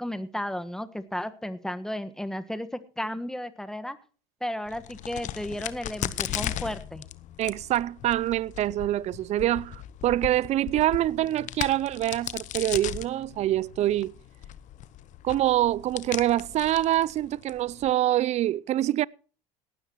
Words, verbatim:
comentado, ¿no? Que estabas pensando en, en hacer ese cambio de carrera, pero ahora sí que te dieron el empujón fuerte. Exactamente, eso es lo que sucedió, porque definitivamente no quiero volver a hacer periodismo, o sea, ya estoy como, como que rebasada, siento que no soy, que ni siquiera